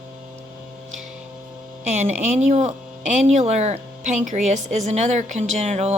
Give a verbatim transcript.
And annual, annular pancreas is another congenital